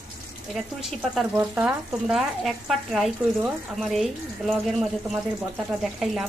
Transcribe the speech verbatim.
এটা তুলসী পাতার ভর্তা। তোমরা এক পা ট্রাই করো। আমার এই ব্লগের মধ্যে তোমাদের ভর্তাটা দেখাইলাম।